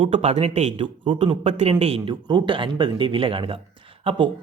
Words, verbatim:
Root പതിനെട്ട് into root മുപ്പത്തിരണ്ട് into root അൻപതിൻ്റെ വില കാണുക. അപ്പോൾ